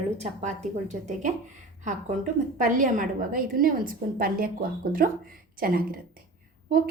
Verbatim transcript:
ಚಪಾತಿಗಳ ಜೊತೆಗೆ ಹಾಕ್ಕೊಂಡು ಮತ್ತು ಪಲ್ಯ ಮಾಡುವಾಗ ಇದನ್ನೇ ಒಂದು ಸ್ಪೂನ್ ಪಲ್ಯಕ್ಕೂ ಹಾಕಿದ್ರೂ ಚೆನ್ನಾಗಿರುತ್ತೆ.